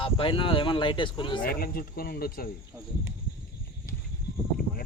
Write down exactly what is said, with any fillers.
ఆ పైన ఏమైనా లైట్ వేసుకొని వైర్లకు చుట్టుకొని ఉండొచ్చు అది.